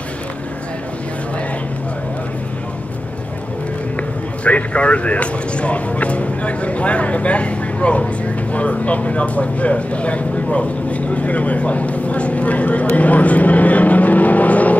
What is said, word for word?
Race cars in. The plan, the back three rows were up and up like this. The back three rows. Who's going to win? The first three rows.